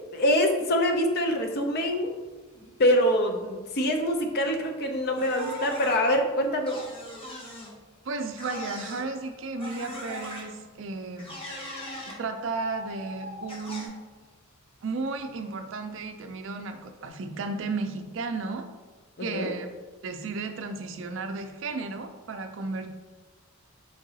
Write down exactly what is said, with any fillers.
Es, solo he visto el resumen, pero si es musical creo que no me va a gustar, pero a ver, cuéntame. Pues vaya, ahora sí que Emilia Pérez eh, trata de un muy importante y temido narcotraficante mexicano que Ujú. decide transicionar de género para convertirse